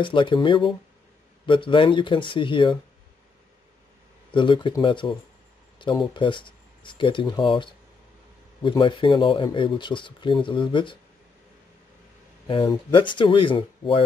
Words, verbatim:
It's like a mirror, but then you can see here the liquid metal. Thermal paste is getting hard. With my finger now I'm able just to clean it a little bit. And that's the reason why